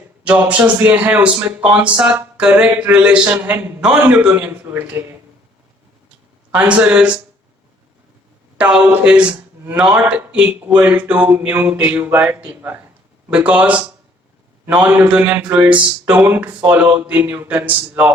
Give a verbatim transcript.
जो ऑप्शंस दिए हैं उसमें कौन सा करेक्ट रिलेशन है नॉन न्यूटोनियन फ्लूइड के लिए? Answer is tau is not equal to mu du by dy because non-Newtonian fluids don't follow the Newton's law.